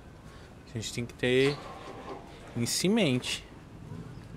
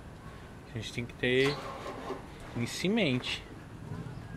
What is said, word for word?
A gente tem que ter isso em mente.